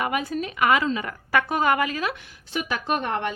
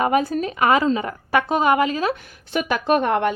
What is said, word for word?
కావాల్సింది ఆరున్నర, తక్కువ కావాలి కదా, సో తక్కువ కావాలి.